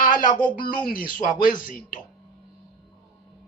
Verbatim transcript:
kokulungiswa kwezinto